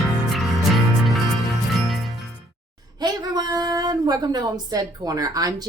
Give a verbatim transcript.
Hey everyone, welcome to Homestead Corner. I'm Jan.